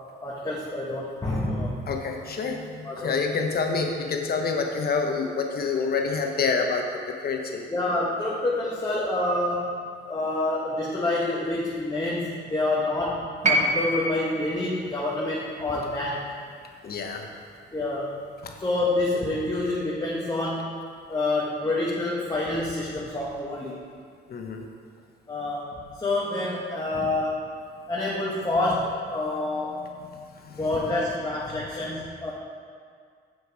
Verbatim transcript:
articles I don't know. Okay, sure. Yeah, you can tell me. You can tell me what you have, what you already have there about cryptocurrency. Yeah, cryptocurrencies are uh, uh, digitalized, which means they are not controlled by any government or bank. Yeah. Yeah. So this reducing depends on uh, traditional finance systems only. Mm-hmm. Uh, so then uh, enable fast uh, broadcast transactions. Uh,